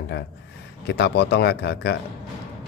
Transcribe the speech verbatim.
Nah, kita potong agak-agak